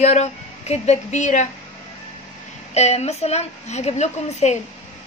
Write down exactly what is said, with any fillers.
يرى كذبة كبيرة. آه مثلا هجيب لكم مثال.